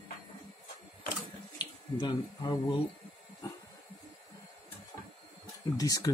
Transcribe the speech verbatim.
Then I will disconnect